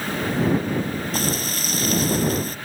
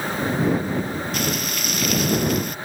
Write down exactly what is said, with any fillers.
(no speech)